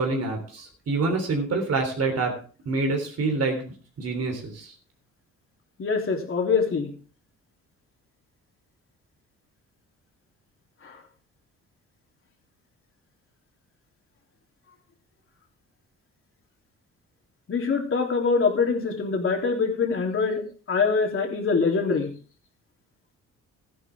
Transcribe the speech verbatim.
Calling apps. Even a simple flashlight app made us feel like geniuses. Yes, yes, obviously. We should talk about operating system. The battle between Android iOS is a legendary.